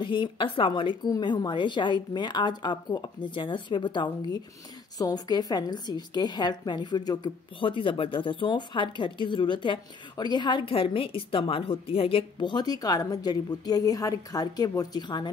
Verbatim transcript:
अस्सलाम वालेकुम, मैं हमारे शाहिद में आज आपको अपने चैनल्स पे बताऊंगी सौंफ के फेनल सीड्स के हेल्थ बेनिफिट जो कि बहुत ही ज़बरदस्त है। सौंफ हर घर की ज़रूरत है और ये हर घर में इस्तेमाल होती है। ये एक बहुत ही कारगर जड़ी बूटी है। ये हर घर के बावर्ची खाने